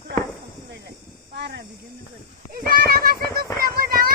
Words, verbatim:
पारा भी